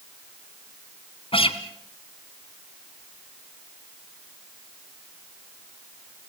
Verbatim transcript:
(no speech)